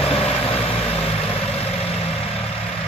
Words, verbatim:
(no speech)